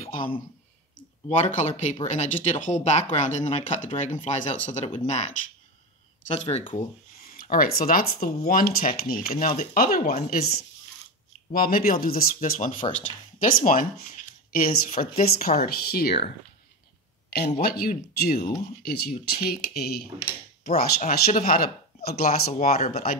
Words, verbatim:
um, watercolor paper, and I just did a whole background, and then I cut the dragonflies out so that it would match. So that's very cool. All right, so that's the one technique. And now the other one is, well, maybe I'll do this, this one first. This one is for this card here. And what you do is you take a brush, and I should have had a, a glass of water, but I